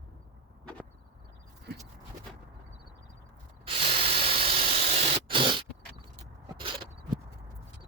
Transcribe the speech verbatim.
(no speech)